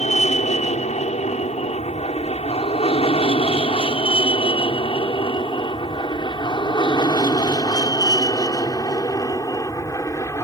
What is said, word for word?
(no speech)